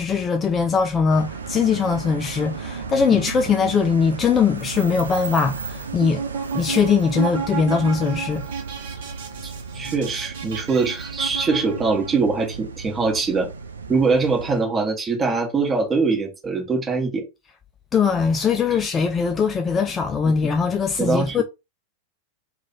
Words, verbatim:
实质的对别人造成了经济上的损失。但是你车停在这里，你真的是没有办法，你你确定你真的对别人造成损失？确实，你说的确实有道理，这个我还挺挺好奇的。如果要这么判的话，那其实大家多少都有一点责任，都沾一点。对，所以就是谁赔的多谁赔的少的问题，然后这个司机会